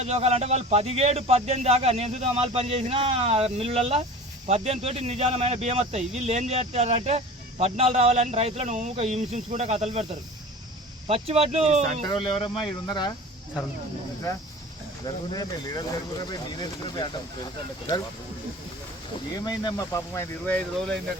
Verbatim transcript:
జోకాలంటే వాళ్ళు పదిహేడు పద్దెనిమిది దాకా నేను అమలు పని చేసిన మిల్లులలో పద్దెనిమిది తోటి నిజానమైన బియ్యం వస్తాయి. వీళ్ళు ఏం చేస్తారంటే పద్నాలుగు రావాలని రైతులను ఊక హింసించుకుంటూ కథలు పెడతారు. పచ్చి వడ్లు ఏమైందమ్మా పాపం ఆయన ఇరవై ఐదు రోజులు అయిందట.